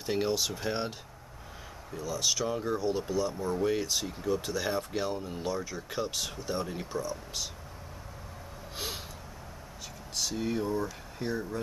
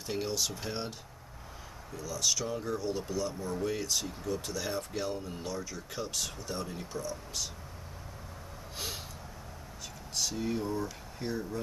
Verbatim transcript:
everything else we've had. Be a lot stronger, hold up a lot more weight, so you can go up to the half gallon and larger cups without any problems. As you can see over here it runs